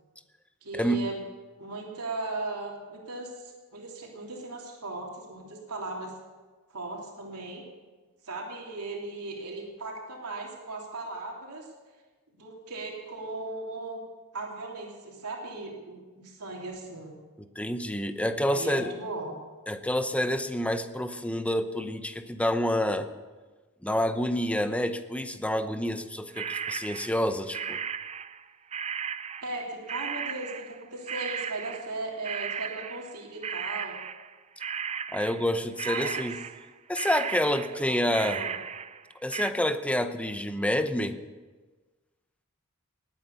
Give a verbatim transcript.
Que é É, muita, muitas, muitas, muitas cenas fortes, muitas palavras fortes também, sabe? Ele, ele impacta mais com as palavras do que com a violência, sabe? O, o sangue, assim. entendi. É aquela Ele é muito série, bom. é aquela série assim mais profunda política que dá uma dá uma agonia, né? Tipo isso, dá uma agonia, as pessoas ficam tipo assim ansiosa, tipo, É, tipo, ai meu Deus, tem que acontecer isso, vai dar certo, espero que ela consiga e tal. aí eu gosto de série assim. Mas Essa é aquela que tem a, ah, essa é aquela que tem a atriz de Mad Men?